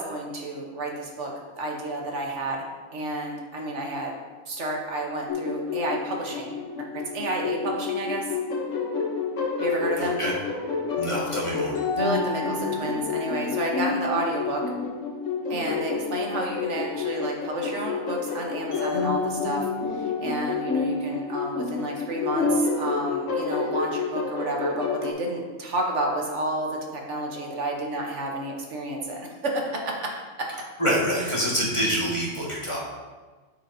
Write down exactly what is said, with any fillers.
going to write this book idea that I had, and I mean, I had start, I went through A I Publishing. It's A I A Publishing, I guess. You ever heard of them? No, tell me more. They're like the Mickelson twins. Anyway, so I got in the audiobook, and they explain how you can actually like publish your own books on Amazon and all this stuff. And you know, you can um, within like three months, um, you know, launch your book or whatever. But what they didn't talk about was all the technology that I did not have any experience in. Right, right, because it's a digital ebook you're talking.